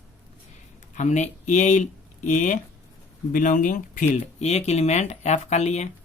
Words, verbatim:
हमने ए a belonging field एक element F का लिए